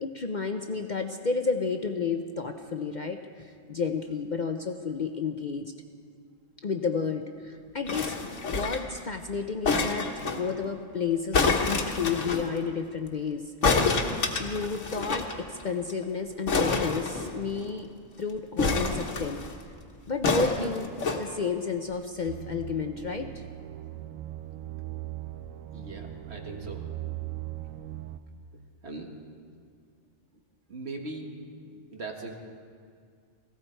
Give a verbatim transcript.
It reminds me that there is a way to live thoughtfully, right? Gently, but also fully engaged with the world. I guess what's fascinating is that both our places reflect who we are in different ways. You thought expensiveness and fairness, me through often subtle, but both in the same sense of self-argument, right? Yeah, I think so. And maybe that's a